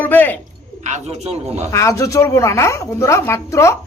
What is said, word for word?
চলবে? আজও চলবো না, আজও চলবো না না বন্ধুরা, মাত্র